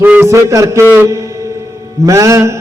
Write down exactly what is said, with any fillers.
ਸੋ ਇਸੇ ਕਰਕੇ ਮੈਂ